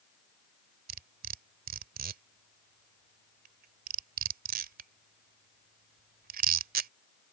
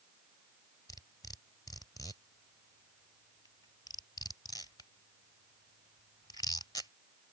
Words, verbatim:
(no speech)